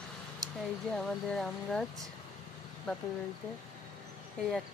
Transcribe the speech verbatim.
এই যে আমাদের আম গাছ বাপের বাড়িতে, এই এক